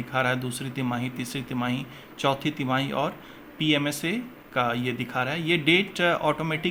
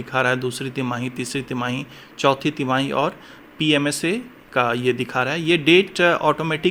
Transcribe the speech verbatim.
दिखा रहा है दूसरी तिमाही, तीसरी तिमाही, चौथी तिमाही और पी एम एस ए का ये दिखा रहा है। ये डेट ऑटोमेटिक